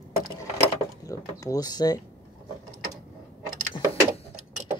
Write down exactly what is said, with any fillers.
Lo puse.